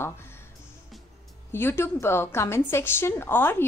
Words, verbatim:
YouTube uh, comment section or